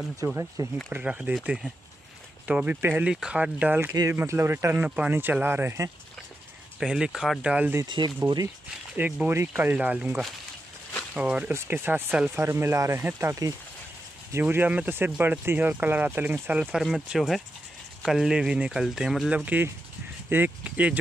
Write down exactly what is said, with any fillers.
जो है यहीं पर रख देते हैं। तो अभी पहली खाद डाल के मतलब रिटर्न पानी चला रहे हैं। पहली खाद डाल दी थी एक बोरी, एक बोरी कल डालूँगा और उसके साथ सल्फ़र मिला रहे हैं ताकि यूरिया में तो सिर्फ बढ़ती है और कलर आता है, लेकिन सल्फ़र में जो है कल्ले भी निकलते हैं। मतलब कि एक ये